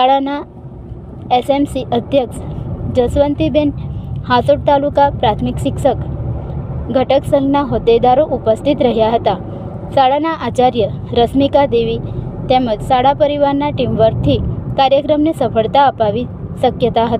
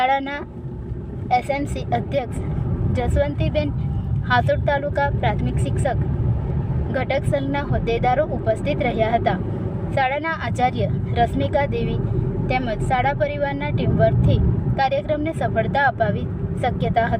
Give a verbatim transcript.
શાળાના એસએમસી અધ્યક્ષ જસવંતીબેન, હાસોડ તાલુકા પ્રાથમિક શિક્ષક, ઘટક સંઘના હોદ્દેદારો ઉપસ્થિત રહ્યા હતા. શાળાના આચાર્ય રશ્મિકા દેવી તેમજ શાળા પરિવારના ટીમવર્કથી કાર્યક્રમને સફળતા અપાવી શક્યતા હતી.